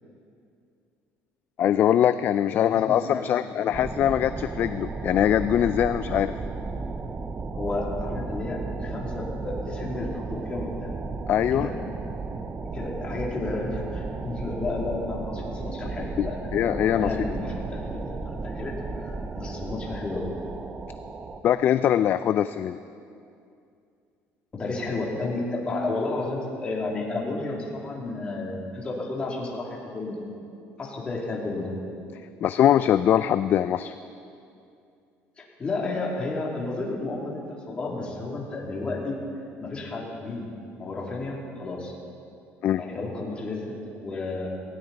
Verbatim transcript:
عايز اقول لك يعني مش عارف، انا اصلا مش عارف، انا حاسس انها ما جاتش في رجله، يعني هي جت جون ازاي انا مش عارف. هو الحاجات اللي هي خمسه ب- بسن الحكم فيها مبدع ايوه. كده، كده حاجه كده. لا لا لا، ماتش بس الماتش كان حلو، لا لا. هي هي اه نصيب. الانتر الانتر تأهلت، بس الماتش كان حلو قوي. بالك الانتر اللي هياخدها السنه دي. باريس حلوه قوي، والله العظيم. يعني انا بقول هي نصيبها ان انتر تاخدها عشان صلاح ياخد بالون دور. حاسه كده يستاهل بالون دور. بس هما مش هيدوها لحد مصري. لا، هي هي نظريه المؤامره دي بتحصل، اه بس هو انت دلوقتي ما فيش حد مين. ما هو رافينيا خلاص، مم. يعني بقاله كام ماتش بيثبت.